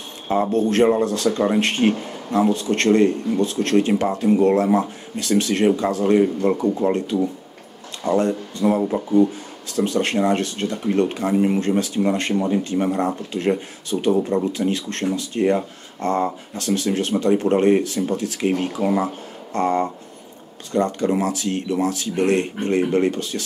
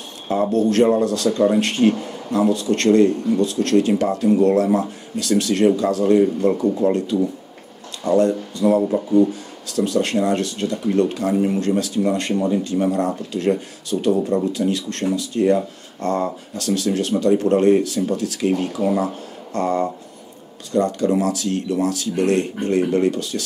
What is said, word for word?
A bohužel ale zase kladenčtí nám odskočili, odskočili tím pátým gólem a myslím si, že ukázali velkou kvalitu. Ale znova opakuju, jsem strašně rád, že, že takovýhle utkání my můžeme s tímhle naším mladým týmem hrát, protože jsou to opravdu cenné zkušenosti a, a já si myslím, že jsme tady podali sympatický výkon a, a zkrátka domácí, domácí byli, byli, byli prostě